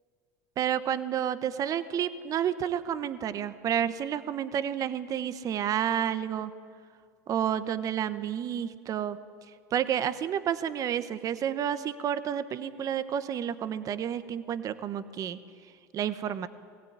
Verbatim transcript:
Pero cuando te sale el clip, ¿no has visto los comentarios? Para ver si en los comentarios la gente dice algo o dónde la han visto. Porque así me pasa a mí a veces, que a veces veo así cortos de películas de cosas y en los comentarios es que encuentro como que la información.